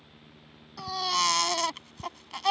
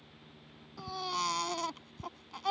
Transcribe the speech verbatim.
(no speech)